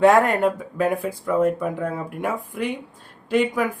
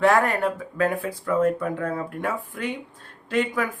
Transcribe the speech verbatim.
வேறு என்ன benefits provide பண்ணுறாங்க அப்படின்னா ஃப்ரீ ட்ரீட்மெண்ட்